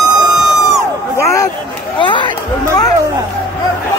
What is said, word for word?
What? What? What?